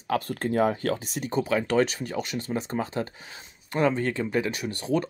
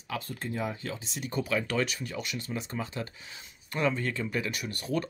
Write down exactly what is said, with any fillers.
Absolut genial. Hier auch die City Cobra in Deutsch, finde ich auch schön, dass man das gemacht hat. Und dann haben wir hier komplett ein schönes Rot